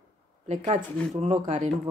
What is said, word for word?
Plecați dintr-un loc care nu vă